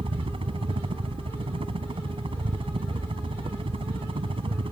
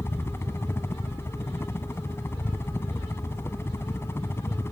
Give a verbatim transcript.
(no speech)